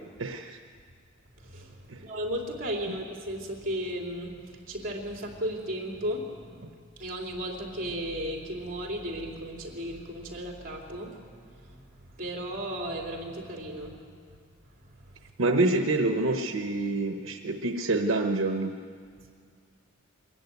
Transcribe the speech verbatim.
No, è molto carino, nel senso che mh, ci perdi un sacco di tempo e ogni volta che, che muori devi ricominciare, devi ricominciare da capo, però è veramente carino. Ma invece te lo conosci Pixel Dungeon?